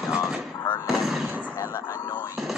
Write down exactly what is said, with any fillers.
Dog, her name is hella annoying.